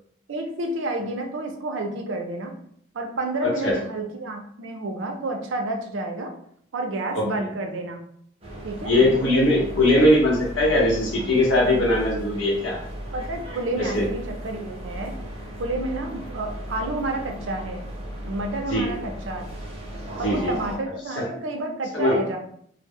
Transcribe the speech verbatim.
एक सीटी आएगी ना तो इसको हल्की कर देना और पंद्रह अच्छा। मिनट हल्की आंच में होगा तो अच्छा रच जाएगा और गैस ओके। बंद कर देना। ठीक है। ये खुले में खुले में नहीं बन सकता क्या, जैसे सीटी के साथ ही बनाना जरूरी है क्या? पता है खुले में जैसे। आने की चक्कर ये है, खुले में ना आलू हमारा कच्चा है, मटर जी हमारा कच्चा है और जी ये जी। टमाटर के अच्छा, साथ कई बार कच्चा समझ रह जाता है।